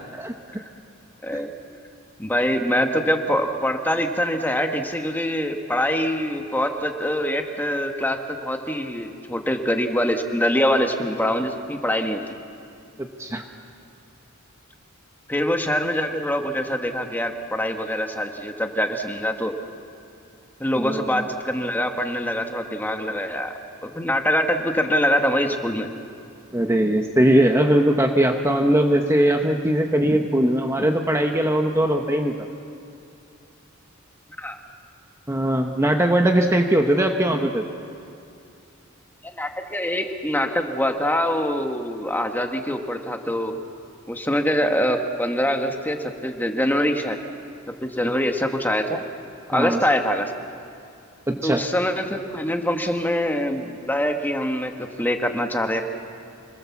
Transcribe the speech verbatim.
भाई मैं तो क्या प- पढ़ता लिखता नहीं था यार ठीक से, क्योंकि पढ़ाई बहुत एट क्लास तक बहुत ही छोटे गरीब वाले स्कूल, दलिया वाले स्कूल में पढ़ा हूँ जिसमें इतनी पढ़ाई नहीं होती। अच्छा। फिर वो शहर में जाके थोड़ा कुछ ऐसा देखा कि यार पढ़ाई वगैरह सारी चीजें, तब जाके समझा तो फिर लोगों से हम्म। बातचीत करने लगा, पढ़ने लगा, थोड़ा दिमाग लगाया और फिर नाटक वाटक भी करने लगा था वही स्कूल में। अरे सही है यार, फिर तो काफी आपका मतलब जैसे आपने चीजें करी है स्कूल में, हमारे तो पढ़ाई के अलावा कुछ और होता ही नहीं था। हाँ, नाटक वाटक किस टाइप के होते थे आपके वहां पे फिर? यार नाटक क्या, एक नाटक हुआ था वो आजादी के ऊपर था, तो उस समय का पंद्रह अगस्त या छब्बीस जनवरी शायद, छब्बीस जनवरी ऐसा कुछ आया था। अगस्त हाँ। आया था, अगस्त। तो अच्छा। उस समय फिर फाइनल फंक्शन में बताया कि हम एक प्ले करना चाह रहे हैं।